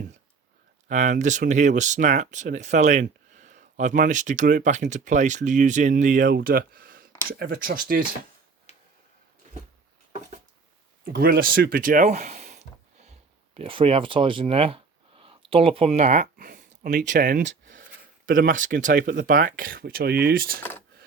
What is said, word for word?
and this one here was snapped and it fell in. I've managed to glue it back into place using the old uh, ever trusted Gorilla Super Gel. Bit of free advertising there. Dollop on that on each end. Bit of masking tape at the back, which I used.